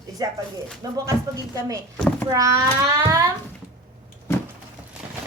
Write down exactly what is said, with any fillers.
Isa pag mabukas pag kami from